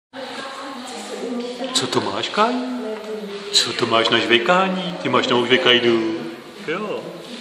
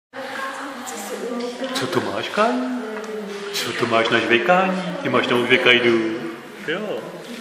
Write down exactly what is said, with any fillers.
Co to máš, Káju? Co to máš na žvejkání? Ty máš novou žvejkajdu. Jo.